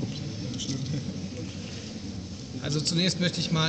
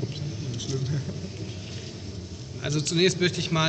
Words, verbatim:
Also zunächst möchte ich mal